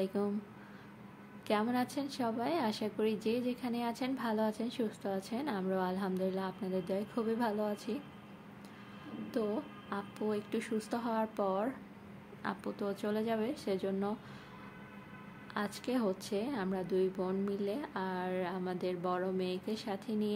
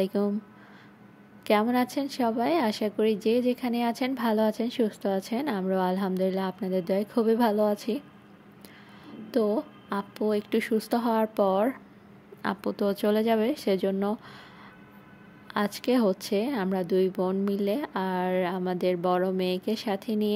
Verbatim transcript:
আসসালামু কেমন আছেন সবাই? আশা করি যে যেখানে আছেন ভালো আছেন, সুস্থ আছেন। আমরাও আলহামদুলিল্লাহ আপনাদের দয়ায় খুবই ভালো আছি। তো আপু একটু সুস্থ হওয়ার পর আপু তো চলে যাবে, সেজন্য আজকে হচ্ছে আমরা দুই বোন মিলে আর আমাদের বড় মেয়েকে সাথে নিয়ে